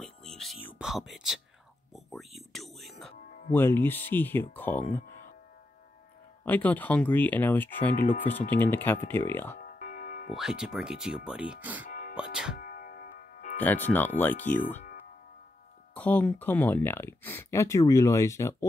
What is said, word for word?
It leaves you, puppet. What were you doing? Well, you see here, Kong. I got hungry and I was trying to look for something in the cafeteria. Well, I hate to break it to you, buddy, but that's not like you. Kong, come on now. You have to realize that